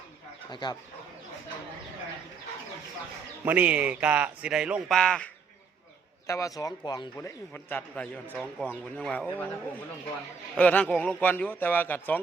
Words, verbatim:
นะครับมื้อนี้ก็สิได้ลงป่าแต่ว่าสองกล่องพุ่นเด้เพิ่นจัดไปอยู่สองกล่องพุ่นจังว่าโอ้เออทางโค้งลงก่อนอยู่แต่ว่ากัดสอง